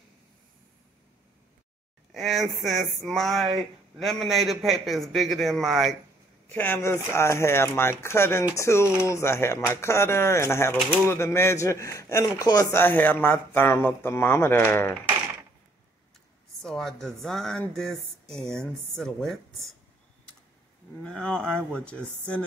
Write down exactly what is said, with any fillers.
And since my laminated paper is bigger than my canvas, I have my cutting tools, I have my cutter, and I have a ruler to measure, and of course I have my thermal thermometer. So I designed this in Silhouette. Now I will just send it